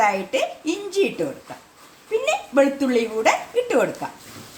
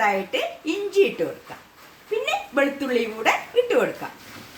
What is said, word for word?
ആയിട്ട് ഇഞ്ചി ഇട്ട് കൊടുക്കാം. പിന്നെ വെളുത്തുള്ളിയും കൂടെ ഇട്ട് കൊടുക്കാം.